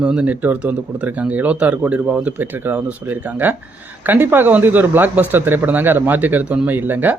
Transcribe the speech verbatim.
வந்து நெட்வொர்த் வந்து கொடுத்துருக்காங்க. எழுபத்தாறு கோடி ரூபாய் வந்து பெற்றிருக்கிறதா வந்து சொல்லியிருக்காங்க. கண்டிப்பாக வந்து இது ஒரு பிளாக் பஸ்டர் திரைப்படம் தாங்க, அதை மாற்றி கருத்து உண்மை இல்லைங்க.